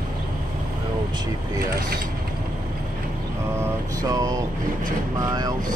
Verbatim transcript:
My old G P S. Uh, so eighteen miles.